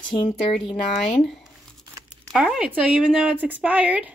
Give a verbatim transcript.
nineteen thirty-nine. All right, so even though it's expired,